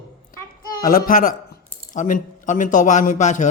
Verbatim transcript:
à lớp phát ạ. On bên on bên to ba mươi ba chớn.